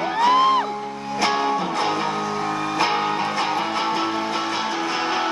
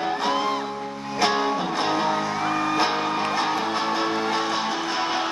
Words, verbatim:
(no speech)